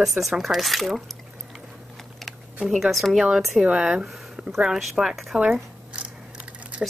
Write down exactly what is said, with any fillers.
This is from Cars two. And he goes from yellow to a brownish black color. There's